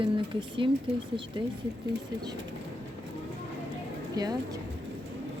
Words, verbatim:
Годинники сім тисяч, десять тисяч, п'ять.